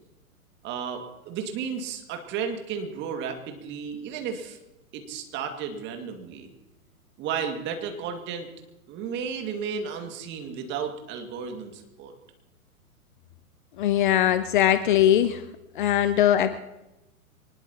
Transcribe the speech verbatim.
uh, which means a trend can grow rapidly even if it started randomly, while better content may remain unseen without algorithm support. Yeah, exactly. And uh,